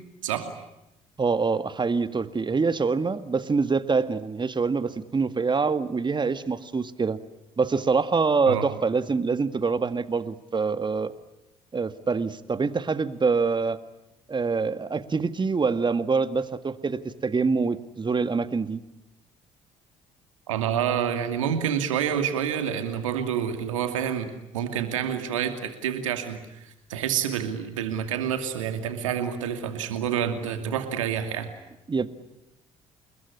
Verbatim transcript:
صح؟ اه اه حقيقي تركي، هي شاورما بس مش زي بتاعتنا يعني، هي شاورما بس بتكون رفيعة وليها عيش مخصوص كده. بس الصراحة تحفة، اه. لازم لازم تجربها هناك برضو في آه، آه، في باريس. طب انت حابب اكتيفيتي ولا مجرد بس هتروح كده تستجم وتزور الاماكن دي؟ انا يعني ممكن شوية وشوية، لان برضو اللي هو فاهم ممكن تعمل شوية اكتيفيتي عشان تحس بال... بالمكان نفسه، يعني تعمل فيه حاجة مختلفة مش مجرد تروح تريح يعني.